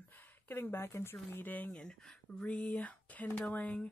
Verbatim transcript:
getting back into reading and rekindling